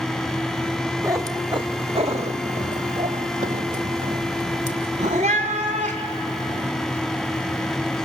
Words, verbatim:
(no speech)